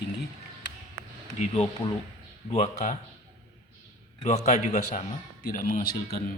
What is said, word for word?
tinggi di dua puluh dua K. dua K juga sama, tidak menghasilkan